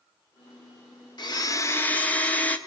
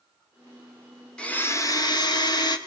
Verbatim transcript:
(no speech)